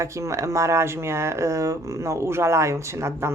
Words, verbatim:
takim marazmie, no, użalając się nad daną